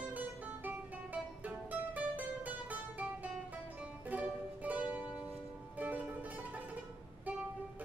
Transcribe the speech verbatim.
(no speech)